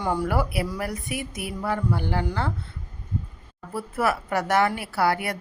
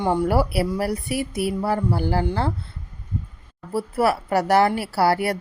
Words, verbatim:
కార్యక్రమంలో ఎమ్మెల్సీ తీన్మార్ మల్లన్న, ప్రభుత్వ ప్రధాన కార్యదర్శి